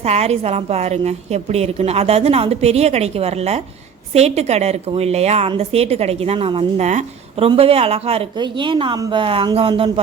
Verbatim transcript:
சாரீஸ் எல்லாம் பாருங்கள் எப்படி இருக்குன்னு. அதாவது நான் வந்து பெரிய கடைக்கு வரல, சேட்டு கடை இருக்கும் இல்லையா, அந்த சேட்டு கடைக்கு தான் நான் வந்தேன். ரொம்பவே அழகாக இருக்குது. ஏன் நம்ம அங்கே வந்தோன்னு